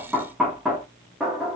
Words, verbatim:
(no speech)